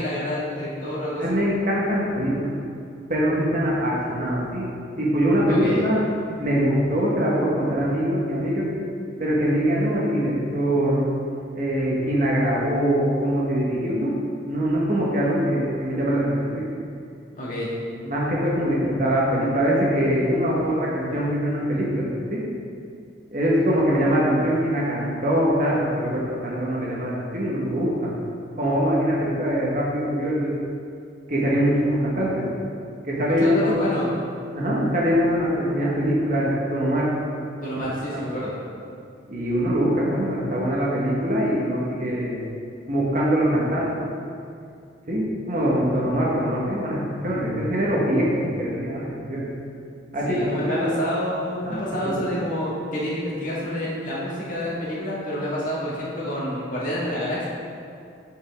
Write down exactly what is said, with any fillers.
A mí me encantan las películas, pero no tan apasionadas, ¿sí? Tipo, yo una Ok. película me gustó, se la puedo contar a amigos y amigas, pero que me digan, no, el director, eh, quién la grabó, cómo se dirigió, no, no, no es como que algo que, que me llama la atención, ¿sí? Ok. Más que todo como disfrutar la película, a veces que una u otra canción que está en una película, ¿sí? Es como que me llama la atención quién la cantó, tal, porque el cantante no me llama la atención y no me gusta. Como hay una película de Rápido y Furioso que salen muchos cantantes, que sale, Muchos datos, bueno, ajá, sale una pequeña película de Don Omar de lo más, sí, sí, me acuerdo. y uno lo busca, ¿no? Está buena la película y uno sigue buscando los cantantes, ¿sí? Como Don Omar, pero no tiene buenas canciones, es género viejo, pero tiene buenas canciones. Así Sí, como, me ha pasado, me ha pasado eso de como querer investigar sobre la música de las películas, pero me ha pasado, por ejemplo, con Guardianes de la Galaxia.